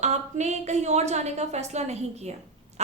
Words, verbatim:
आपने कहीं और जाने का फैसला नहीं किया।